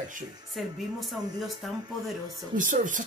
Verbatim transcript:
Servimos a un Dios tan poderoso. We serve such